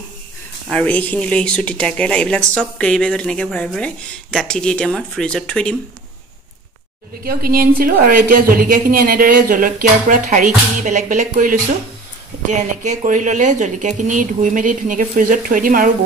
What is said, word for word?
আৰু এইখিনি লৈ আহিছো তিতা কেৰেলা এইবিলাক সব কেৰি বেগত এনেকৈ ভৰাই ভৰাই গাঠি দি এতিয়া মই ফ্ৰিজত থৈ দিম জলকীয়াও কিনি আনিছিলো আৰু এতিয়া জলকীয়াখিনি এনেদৰে জলকীয়াৰ পৰা ঠাৰিখিনি বেলেগ বেলেগ কৰি লৈছো এতিয়া এনেকৈ কৰি ললে জলকীয়াখিনি ধুই মেলি ধুনীয়াকৈ ফ্ৰিজত থৈ দিম আৰু